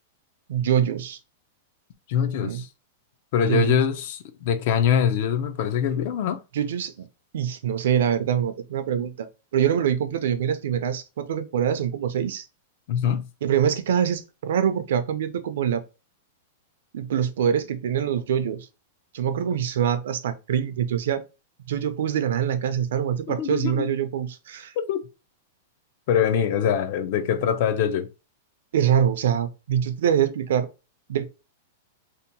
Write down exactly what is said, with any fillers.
Yoyos. ¿Sí? Yoyos. Pero Yoyos. Yoyos, ¿de qué año es? Yoyos me parece que es viejo, ¿no? Yoyos. Y no sé, la verdad, me es una pregunta. Pero yo no me lo vi completo. Yo vi las primeras cuatro temporadas, son como seis. Ujú. Y el problema es que cada vez es raro porque va cambiando como la, los poderes que tienen los yoyos. Yo me acuerdo que me hizo hasta cringe. Que yo hacía yo-yo pose de la nada en la casa. Estaba jugando parcheo y una yo-yo pose. Pero vení, o sea, ¿de qué trata Yoyo? Es raro, o sea, dicho te debería explicar. De